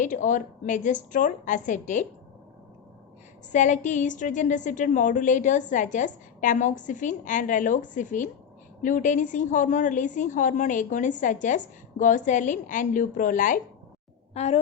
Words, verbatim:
or megestrol acetate. Selective estrogen receptor modulators such as tamoxifen and raloxifene. Luteinizing hormone releasing hormone agonists such as goserelin and leuprolide.